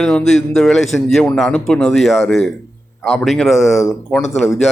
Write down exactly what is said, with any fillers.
வந்து இந்த வேலை செஞ்சு உன்னை அனுப்புனது யாரு அப்படிங்கிற கோணத்தில் விஜா